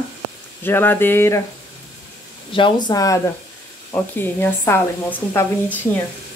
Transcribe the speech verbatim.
Geladeira já usada. Ó aqui, minha sala, irmãos, como tá bonitinha.